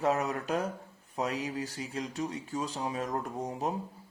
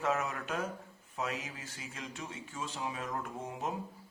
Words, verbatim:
താഴെ വരട്ടെ. Five is equal to equation അങ്ങ് മേലോട്ട് പോകുമ്പം